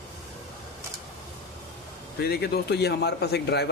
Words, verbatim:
तो ये देखिए दोस्तों, ये हमारे पास एक ड्राइवर